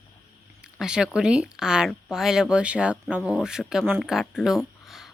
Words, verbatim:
আশা করি। আর পয়লা বৈশাখ নববর্ষ কেমন কাটলো